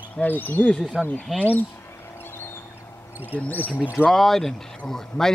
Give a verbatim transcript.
Now you can use this on your hands. You can, it can be dried and or made